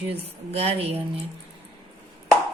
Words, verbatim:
juice ગાળી અને